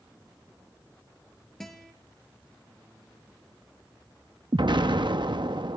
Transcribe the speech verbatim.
(no speech)